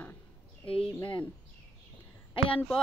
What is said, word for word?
Amen. Ayan po.